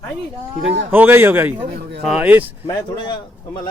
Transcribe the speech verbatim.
ਹੋ ਗਿਆ ਜੀ ਹੋ ਗਿਆ ਜੀ ਹਾਂ ਇਸ ਮੈਂ ਥੋੜਾ ਜਿਹਾ